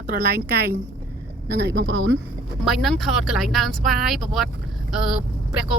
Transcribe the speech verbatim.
ត្រឡែងកែងហ្នឹងហើយបងប្អូនមិញហ្នឹងថតកន្លែងដើមស្វាយប្រវត្តិអឺព្រះកូ